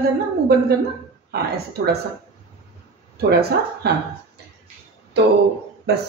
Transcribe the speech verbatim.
करना, मुंह बंद करना, हाँ ऐसे थोड़ा सा थोड़ा सा, हाँ। तो बस